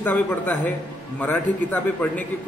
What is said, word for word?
किताबें पढ़ता है, मराठी किताबें पढ़ने की